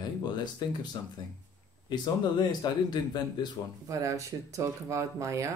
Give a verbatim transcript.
Okay, well, let's think of something. It's on the list. I didn't invent this one. But I should talk about Maya.